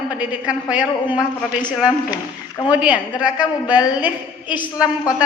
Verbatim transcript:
Pendidikan Khairul Ummah Provinsi Lampung. Kemudian Gerakan Mubaligh Islam Kota